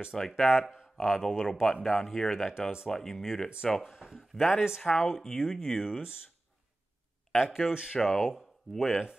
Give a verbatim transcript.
just like that. Uh, the little button down here that does let you mute it. So that is how you use Echo Show with